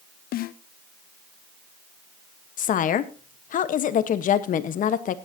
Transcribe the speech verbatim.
Sire, how is it that your judgment is not affected